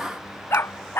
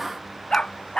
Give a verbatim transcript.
(no speech)